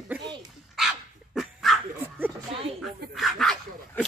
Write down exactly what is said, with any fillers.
Hey. Nice.